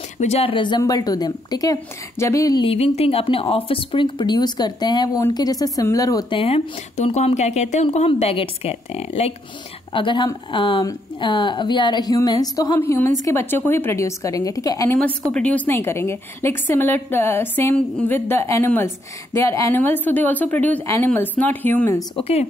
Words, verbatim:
Which are resemble to them, ठीक है। जब ये लिविंग थिंग अपने ऑफस्प्रिंग प्रोड्यूस करते हैं, वो उनके जैसे सिमिलर होते हैं, तो उनको हम क्या कहते हैं, उनको हम बैगेट्स कहते हैं। लाइक like, अगर हम वी आर ह्यूमंस, तो हम ह्यूमंस के बच्चों को ही प्रोड्यूस करेंगे, ठीक है, एनिमल्स को प्रोड्यूस नहीं करेंगे। Like similar same with the animals, they are animals, so they also produce animals, not humans, okay.